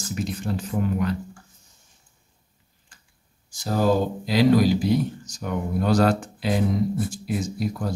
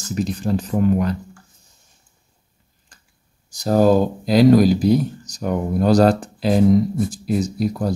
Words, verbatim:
to be different from one. So n will be, so we know that n which is equal